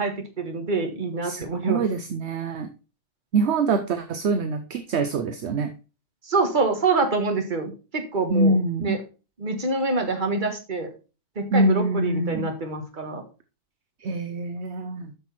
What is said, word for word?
生えてきてるんでいいなってす思います。ごいですね。日本だったらそういうのな切っちゃいそうですよね。そうそう、そうだと思うんですよ。結構うもうん。ね、道の上まではみ出して、でっうかいブロッコリーみたいにん。なってますから。へえ。